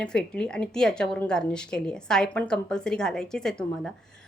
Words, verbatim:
Fatally आणि ती याच्यावरून गार्निश केली आहे. साय पण कंपल्सरी घालायचीच आहे तुम्हाला.